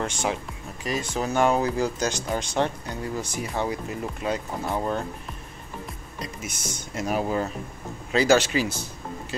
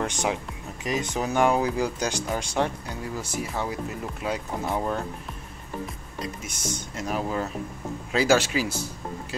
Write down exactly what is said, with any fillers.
our S A R T. Okay, so now we will test our S A R T and we will see how it will look like on our like this and our radar screens. Okay.